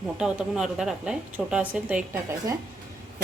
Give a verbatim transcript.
मोठा होता म्हणून अर्धा टाकला आहे, छोटा असेल तर एक टाकायचा आहे.